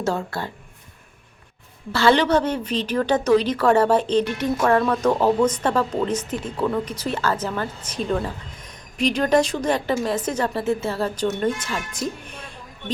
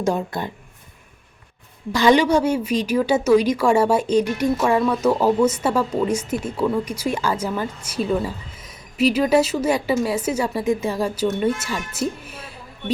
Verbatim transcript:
দরকার। ভালোভাবে ভিডিওটা তৈরি করা বা এডিটিং করার মতো অবস্থা বা পরিস্থিতি কোনো কিছুই আজ আমার ছিল না। ভিডিওটা শুধু একটা মেসেজ আপনাদের দেওয়ার জন্যই ছাড়ছি।